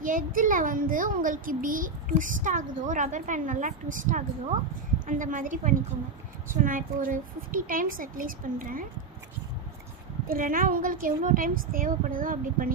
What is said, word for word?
எதில் வந்து உங்களுக்கு இப்படி ட்விஸ்ட் ஆகுதோ, ரப்பர் பேண்ட் நல்லா ட்விஸ்ட் ஆகுதோ அந்த மாதிரி பண்ணிக்கோங்க. ஸோ நான் இப்போ ஒரு ஃபிஃப்டி டைம்ஸ் அட்லீஸ்ட் பண்ணுறேன். இல்லைனா உங்களுக்கு எவ்வளோ டைம்ஸ் தேவைப்படுதோ அப்படி பண்ணி